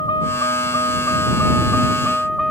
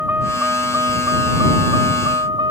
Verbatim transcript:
(no speech)